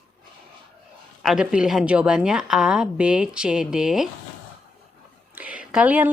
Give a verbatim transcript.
Ada pilihan jawabannya A, B, C, D. Kalian